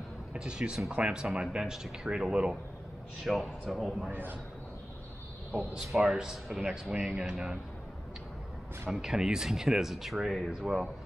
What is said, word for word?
I just used some clamps on my bench to create a little shelf to hold my uh, hold the spars for the next wing, and uh, I'm kind of using it as a tray as well.